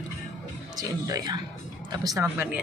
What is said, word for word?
Si Indoy. Tapos na magmerienda.